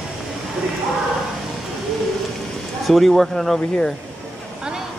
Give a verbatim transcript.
So what are you working on over here?